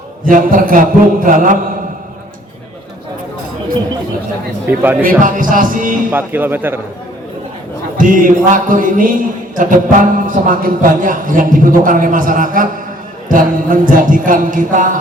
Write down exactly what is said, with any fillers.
yang tergabung dalam pipanisasi empat kilometer di waktu ini ke depan semakin banyak yang dibutuhkan oleh masyarakat dan menjadikan kita